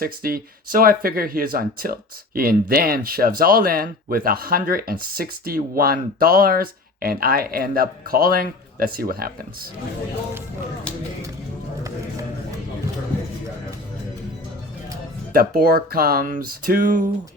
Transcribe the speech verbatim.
sixty, so I figure he is on tilt. He then shoves all in with one hundred sixty-one dollars, and I end up calling. Let's see what happens. The board comes two,